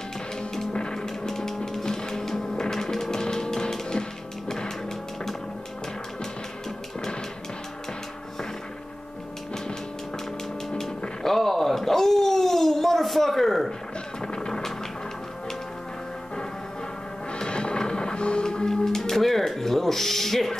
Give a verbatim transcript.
Oh, oh, motherfucker! Come here, you little shit!